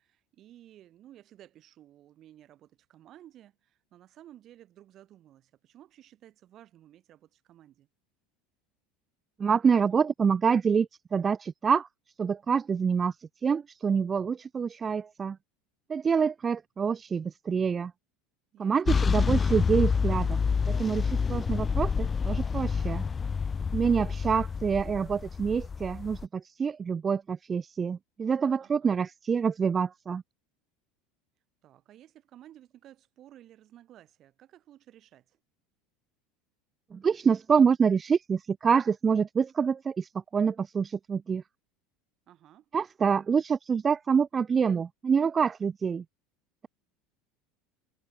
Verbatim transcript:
И, ну, я всегда пишу умение работать в команде, но на самом деле вдруг задумалась, а почему вообще считается важным уметь работать в команде? Командная работа помогает делить задачи так, чтобы каждый занимался тем, что у него лучше получается. Это делает проект проще и быстрее. В команде Ясно. всегда больше идей и взглядов, поэтому решить сложные вопросы тоже проще. Умение общаться и работать вместе нужно почти в любой профессии. Без этого трудно расти, развиваться. Так, а если в команде возникают споры или разногласия, как их лучше решать? Обычно спор можно решить, если каждый сможет высказаться и спокойно послушать других. Ага. Часто лучше обсуждать саму проблему, а не ругать людей.